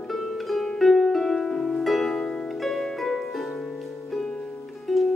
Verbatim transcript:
(no speech)